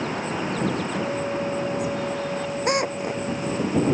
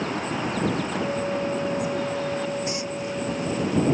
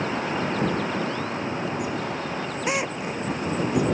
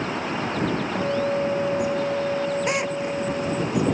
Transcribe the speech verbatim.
(no speech)